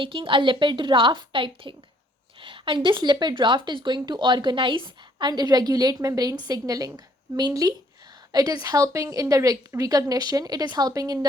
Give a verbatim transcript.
making a lipid raft type thing. And this lipid raft is going to organize and regulate membrane signaling. Mainly, it is helping in the rec- recognition, it is helping in the